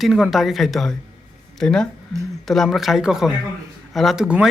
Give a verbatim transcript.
তিন ঘন্টা আগে খাইতে হয়, তাই না? তাহলে আমরা খাই কখন? আর রাতে ঘুমাই